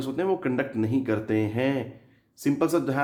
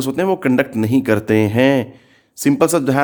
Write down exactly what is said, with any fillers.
होते हैं वो कंडक्ट नहीं करते हैं। सिंपल सा